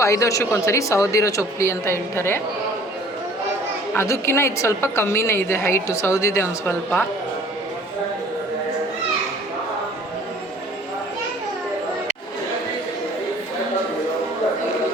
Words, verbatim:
ಐದು ವರ್ಷಕ್ಕೊಂದ್ಸರಿ ಸೌದಿರೋ ಚೊಪ್ಲಿ ಅಂತ ಹೇಳ್ತಾರೆ. ಅದಕ್ಕಿಂತ ಇದು ಸ್ವಲ್ಪ ಕಮ್ಮಿನೇ ಇದೆ ಹೈಟು, ಸೌದಿದೆ ಒಂದು ಸ್ವಲ್ಪ.